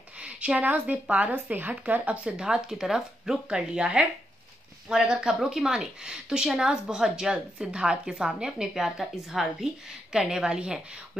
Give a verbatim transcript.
शहनाज ने पारस से हटकर अब सिद्धार्थ की तरफ रुख कर लिया है और अगर खबरों की माने तो शहनाज बहुत जल्द सिद्धार्थ के सामने अपने प्यार का इजहार भी करने वाली है।